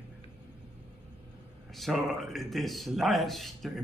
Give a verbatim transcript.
So this last